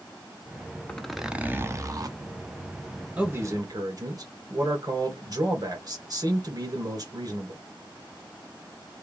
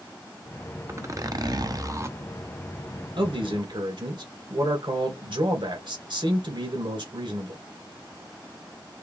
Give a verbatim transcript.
Of these encouragements, what are called drawbacks seem to be the most reasonable.